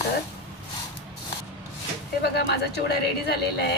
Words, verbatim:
तर हे बघा माझा चिवडा रेडी झालेला आहे.